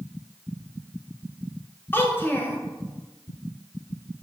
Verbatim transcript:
Enter.